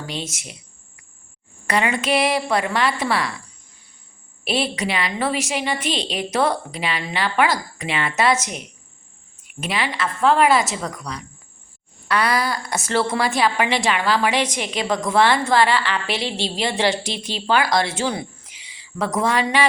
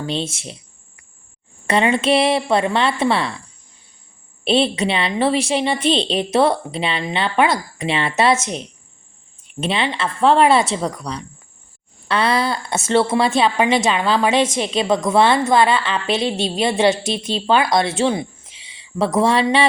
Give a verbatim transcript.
ગમે છે. કારણ કે પરમાત્મા એ જ્ઞાનનો વિષય નથી, એ તો જ્ઞાનના પણ જ્ઞાતા છે, જ્ઞાન આપવાવાળા છે ભગવાન. આ શ્લોકમાંથી આપણને જાણવા મળે છે કે ભગવાન દ્વારા આપેલી દિવ્ય દ્રષ્ટિથી પણ અર્જુન ભગવાનના